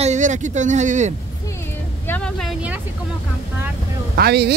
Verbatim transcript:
¿A vivir aquí te venís a vivir? Sí, digamos, me viniera así como a acampar, pero... ¿A vivir?